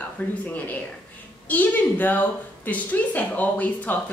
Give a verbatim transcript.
producing in air. Even though the streets have always talked